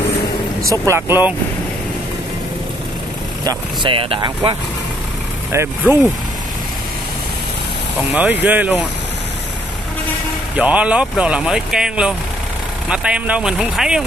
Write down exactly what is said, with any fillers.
xúc lật luôn. Trời, xe đạn quá, êm ru, còn mới ghê luôn. Vỏ lốp đâu là mới can luôn, mà tem đâu mình không thấy không.